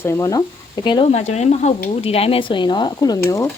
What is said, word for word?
ဆိုရင်ပေါ့နော်တကယ်လို့မှကျွန်တော်လည်းမဟုတ်ဘူးဒီတိုင်းပဲဆိုရင်တော့အခုလိုမျိုး